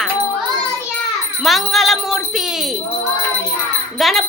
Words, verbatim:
మంగళమూర్తి, Ganapati.